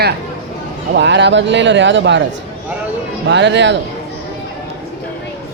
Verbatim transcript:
अब बाहर आ बदले लो, रहा दो बाहर बाहर रहा दो।